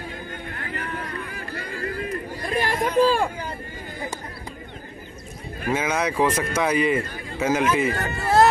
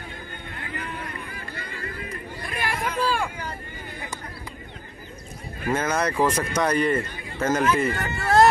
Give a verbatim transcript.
निर्णायक हो सकता है ये पेनल्टी।